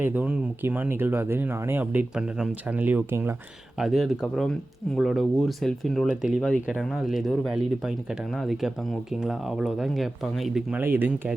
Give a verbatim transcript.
ஏதோ ஒன்று முக்கியமான நிகழ்வு அதுன்னு நானே அப்டேட் பண்ணுறேன் நம்ம சேனல்லே, ஓகேங்களா. அது அதுக்கப்புறம் உங்களோட ஊர் செல்ஃப் இன்ட்ரோவில் தெளிவாக அது கேட்டாங்கன்னா அதில் ஏதோ ஒரு வேலிடு பாயிண்ட் கேட்டாங்கன்னா அது கேட்பாங்க, ஓகேங்களா. அவ்வளோதான் கேட்பாங்க, இதுக்கு மேலே எதுவும் கேட்க